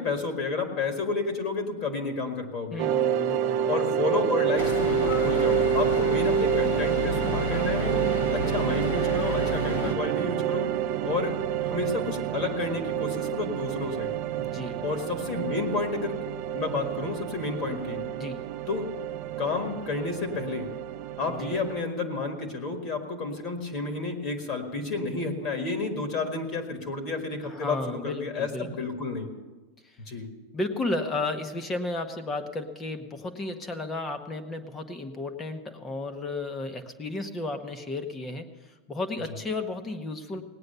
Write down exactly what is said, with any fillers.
पैसों पे, अगर आप पैसे को लेके चलोगे तो कभी नहीं काम कर पाओगे। और फॉलो और लाइक्स भूल जाओ, आपको मेन अपने कंटेंट पे सुधार करना है, अच्छा माइंड यूज करो, अच्छा कैमरा क्वालिटी यूज करो और हमेशा कुछ अलग करने की कोशिश करो दूसरों से जी। और सबसे मेन पॉइंट अगर मैं बात करूँ सबसे मेन पॉइंट की जी, तो काम करने से पहले आप ये अपने अंदर मान के चलो कि आपको कम से कम छह महीने एक साल पीछे नहीं हटना है। ये नहीं दो चार दिन किया फिर छोड़ दिया फिर एक हफ्ते बाद शुरू हाँ, कर दिया, बिल्कुल, ऐसा बिल्कुल। बिल्कुल नहीं। जी। बिल्कुल अ, इस विषय में आपसे बात करके बहुत ही अच्छा लगा। आपने अपने बहुत ही इम्पोर्टेंट और एक्सपीरियंस जो आपने शेयर किए हैं, बहुत ही जी। अच्छे और बहुत ही यूज़फुल